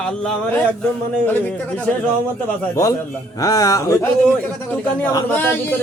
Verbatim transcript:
আল্লাহ আমারে একদম মানে বিশেষ রহমতে বাঁচায় দিয়েছে আল্লাহ। হ্যাঁ, ওই তো একটুখানি আমার মাথার ভিতরে